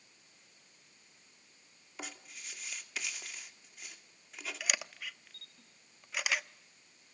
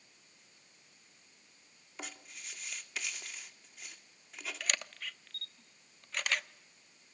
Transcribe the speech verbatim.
(no speech)